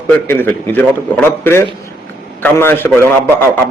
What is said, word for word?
করে কেঁদে ফেলি, নিজের মতো হঠাৎ করে কান্না এসে পড়ে। যেমন আব্বা